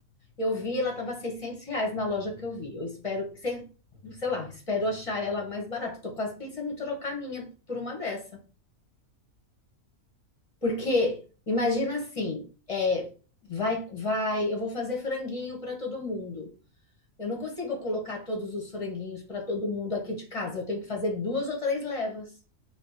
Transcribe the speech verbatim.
Eu vi, ela tava seiscentos reais na loja que eu vi. Eu espero que você, sei lá, espero achar ela mais barata. Tô quase pensando em trocar a minha por uma dessa. Porque, imagina assim, é, vai, vai, eu vou fazer franguinho para todo mundo. Eu não consigo colocar todos os franguinhos para todo mundo aqui de casa. Eu tenho que fazer duas ou três levas.